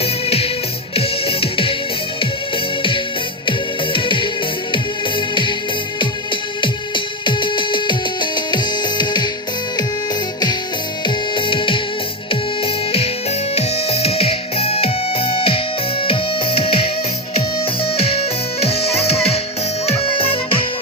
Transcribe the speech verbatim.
(no speech)